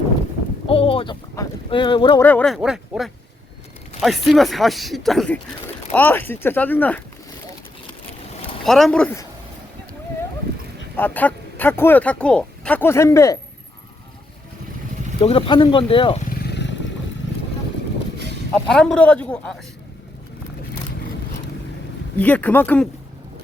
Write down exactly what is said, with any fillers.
어, 저, 아, 예, 오래, 오래, 오래, 오래, 오래. 아, 스미마셍. 아, 씨, 짜증. 아, 진짜 짜증나. 바람 불었어. 아, 타, 타코요, 타코. 타코 샌베. 여기서 파는 건데요. 아, 바람 불어가지고. 아, 이게 그만큼